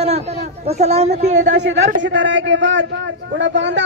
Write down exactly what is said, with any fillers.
तो सलामती दाशेदार के बाद उड़ा बांधा